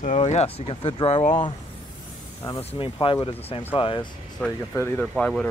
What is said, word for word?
So yes, you can fit drywall. I'm assuming plywood is the same size, so you can fit either plywood or